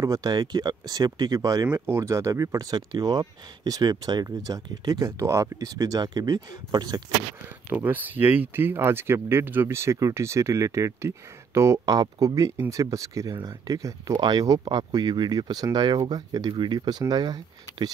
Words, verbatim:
और बताया कि सेफ्टी के बारे में और ज़्यादा भी पढ़ सकती हो आप इस वेबसाइट पे जाके, ठीक है। तो आप इस पे जाके भी पढ़ सकते हो। तो बस यही थी आज की अपडेट जो भी सिक्योरिटी से रिलेटेड थी। तो आपको भी इनसे बच के रहना है, ठीक है। तो आई होप आपको ये वीडियो पसंद आया होगा। यदि वीडियो पसंद आया है तो